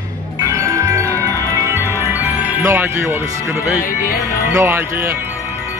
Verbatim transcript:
No idea what this is going to be. No idea. No. No idea.